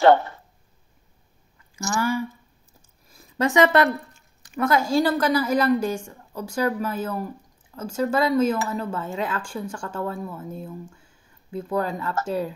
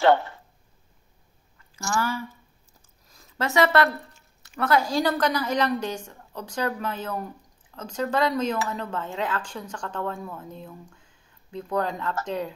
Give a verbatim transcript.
Ah. Basta pag makainom ka ng ilang days, observe mo yung, obserbaran mo yung ano ba, reaction sa katawan mo, ano yung before and after.